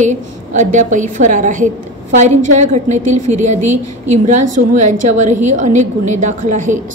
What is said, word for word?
अद्यापही फरार आहेत। फायरिंगच्या या घटनेतील फिर्यादी इम्रान सोनू यांच्यावरही अनेक गुन्हे दाखल आहे।